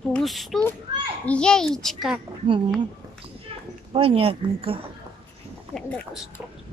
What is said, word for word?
Капусту и яичко. Угу. Понятненько.